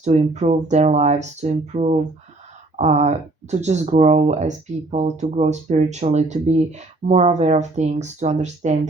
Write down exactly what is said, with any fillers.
to improve their lives, to improve, uh, to just grow as people, to grow spiritually, to be more aware of things, to understand